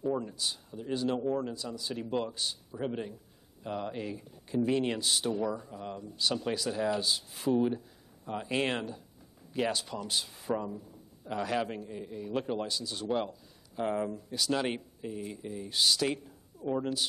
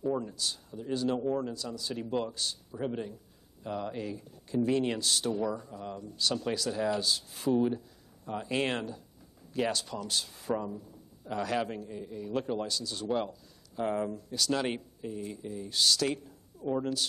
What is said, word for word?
ordinance. There is no ordinance on the city books prohibiting uh, a convenience store, um, someplace that has food uh, and gas pumps, from uh, having a, a liquor license as well. Um, it's not a, a, a state ordinance